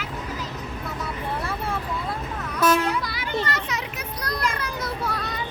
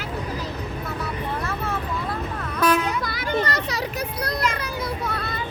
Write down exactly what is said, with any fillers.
மாமா போலாமா போலாமா சர்க்கஸ்ல